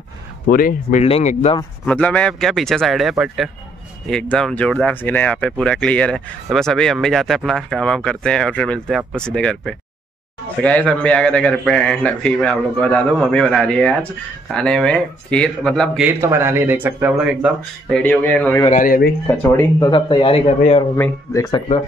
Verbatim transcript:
पूरी बिल्डिंग एकदम, मतलब मैं क्या पीछे साइड है बट एकदम जोरदार सीन है यहाँ पे, पूरा क्लियर है। तो बस अभी हम भी जाते हैं, अपना काम वाम करते हैं और फिर मिलते हैं आपको सीधे घर पे। तो गाइस हम भी आ गए थे घर पे एंड अभी मैं आप लोग को बता दूं मम्मी बना रही है आज खाने में खीर, मतलब खीर तो बना ली है, देख सकते हो आप लोग एकदम रेडी हो गए। मम्मी बना रही है अभी कचौड़ी, तो सब तैयारी कर रही है और मम्मी देख सकते हो